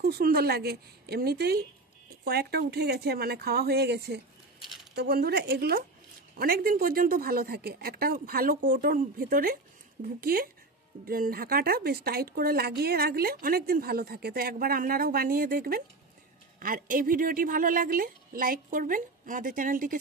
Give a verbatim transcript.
খুব সুন্দর লাগে। এমনিতেই কয়েকটা উঠে গেছে, মানে খাওয়া হয়ে গেছে। তো বন্ধুরা এগুলো অনেক দিন পর্যন্ত ভালো থাকে। একটা ভালো কৌটোর ভেতরে ঢুকিয়ে ঢাকাটা বেশ টাইট করে লাগিয়ে রাখলে অনেক দিন ভালো থাকে। তো একবার আপনারাও বানিয়ে দেখবেন। আর এই ভিডিওটি ভালো লাগলে লাইক করবেন, আমাদের চ্যানেলটিকে